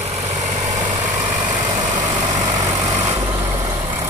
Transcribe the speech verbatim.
(no speech)